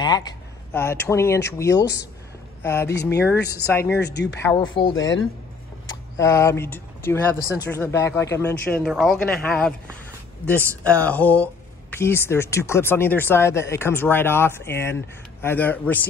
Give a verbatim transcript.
back. Uh, twenty inch wheels. Uh, these mirrors, side mirrors, do power fold in. Um, you do have the sensors in the back, like I mentioned. They're all going to have this uh, whole piece. There's two clips on either side that it comes right off, and uh, the receiver